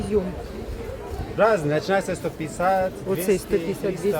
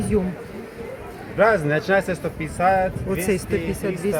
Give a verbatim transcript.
Изюм. Разный, начинается сто пятьдесят, двести, оцей сто пятьдесят, двісті,